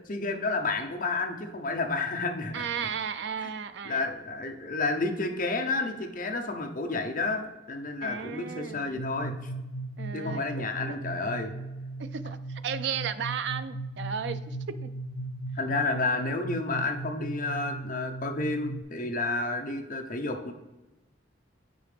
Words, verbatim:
SEA Games đó là bạn của ba anh chứ không phải là ba anh. À à à, à. là là đi chơi ké đó, đi chơi ké đó xong rồi cổ dạy đó, nên nên là à. cũng biết sơ sơ vậy thôi, ừ. chứ không phải là nhà anh. Trời ơi em nghe là ba anh, trời ơi. Thành ra là, là nếu như mà anh không đi uh, uh, coi phim thì là đi uh, thể dục.